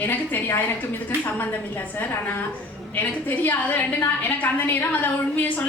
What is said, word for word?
எனக்கு தெரியாது, எனக்கும் இதுக்கும் சம்பந்தம் இல்லை சார். ஆனால் எனக்கு தெரியாது ரெண்டு நான் எனக்கு அந்த நேரம் அதை உண்மையை சொல்ல